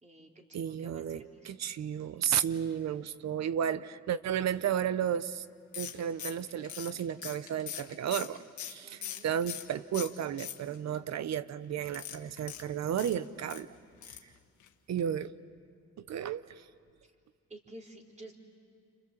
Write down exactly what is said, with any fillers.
Tío de qué chivo, sí, me gustó. Igual, normalmente ahora los implementan los teléfonos sin la cabeza del cargador, ¿va? Te dan el puro cable, pero no traía también la cabeza del cargador y el cable. Y yo de, ok. Es que sí, yo